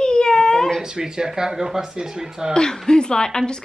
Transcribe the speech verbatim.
Yeah. One minute, sweetie. I can't go past here, sweetheart. He's like, I'm just